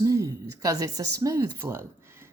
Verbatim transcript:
smooth because it's a smooth flow.